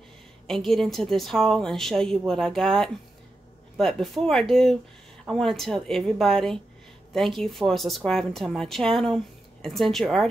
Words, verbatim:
and get into this haul and show you what I got. But before I do, I want to tell everybody thank you for subscribing to my channel. And since you're already